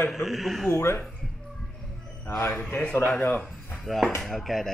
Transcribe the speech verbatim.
Đúng đúng gu đấy. Rồi, cái soda cho. Rồi, ok. Để